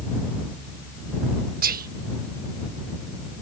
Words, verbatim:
T